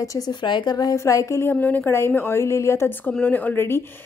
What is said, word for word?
अच्छे से फ्राई करना है। फ्राई के लिए हम लोगों ने कढ़ाई में ऑयल ले लिया था, जिसको हम लोगों ने ऑलरेडी